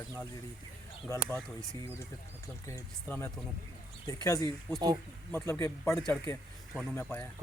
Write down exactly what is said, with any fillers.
ਨਾਲ ਜਿਹੜੀ ਗੱਲਬਾਤ ਹੋਈ ਸੀ ਉਹਦੇ ਤੇ ਮਤਲਬ ਕਿ ਜਿਸ ਤਰ੍ਹਾਂ ਮੈਂ ਤੁਹਾਨੂੰ ਦੇਖਿਆ ਸੀ ਉਸ ਤੋਂ ਮਤਲਬ ਕਿ ਵੱਧ ਚੜ੍ਹ ਕੇ ਤੁਹਾਨੂੰ ਮੈਂ ਪਾਇਆ।